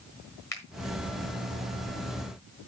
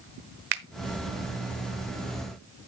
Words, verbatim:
(no speech)